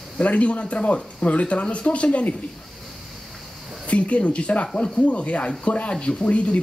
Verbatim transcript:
Ve la ridico un'altra volta, come l'ho detto l'anno scorso e gli anni prima. Finché non ci sarà qualcuno che ha il coraggio pulito di